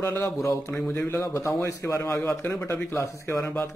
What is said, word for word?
बुरा लगा, बुरा उतना ही मुझे भी लगा, बताऊंगा इसके बारे में आगे बात करें, बट अभी क्लासेस के बारे में बात